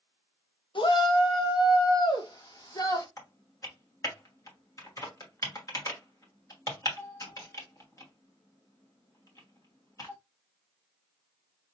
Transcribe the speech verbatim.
Woo! So.